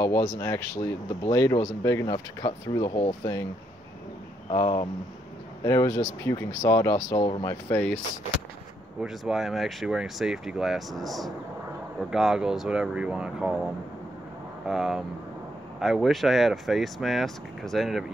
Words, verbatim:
wasn't actually, the blade wasn't big enough to cut through the whole thing. Um, and it was just puking sawdust all over my face, which is why I'm actually wearing safety glasses, or goggles, whatever you want to call them. Um, I wish I had a face mask, because I ended up